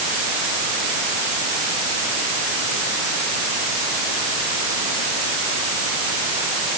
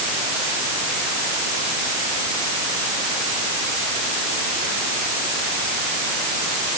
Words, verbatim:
(no speech)